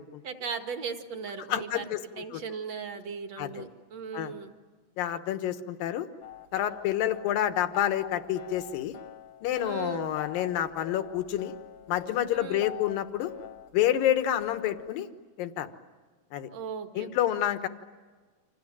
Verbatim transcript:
చక్కగా అర్థం చేసుకున్నారు. మీ అర్థం వర్క్ చేసుకుంటూ టెన్షన్ అది రెండు. అదే. ఆ! హ్మ్. యా అర్థం చేసుకుంటారు. తర్వాత పిల్లలకి కూడా డబ్బాలవి కట్టి ఇచ్చేసి, నేను, హ్మ్. నేను నా పనిలో కూర్చుని, మధ్య మధ్యలో హ్మ్. బ్రేక్ ఉన్నప్పుడు వేడి వేడిగా అన్నం పెట్టుకుని తింటాను. అది. ఓకే. ఇంట్లో ఓకే. ఉన్నాం కదా!